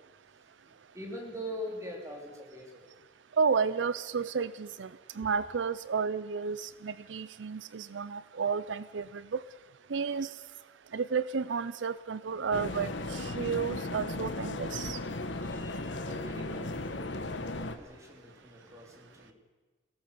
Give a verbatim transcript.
even though they are thousands of years old. Oh, I love Societism. Marcus Aurelius' Meditations is one of all-time favorite books. His reflection on self-control or virtues are so timeless. It was incredible to see the civilization looking across century.